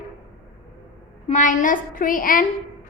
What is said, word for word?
minus three n